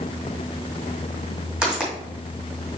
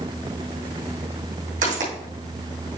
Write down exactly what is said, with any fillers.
(no speech)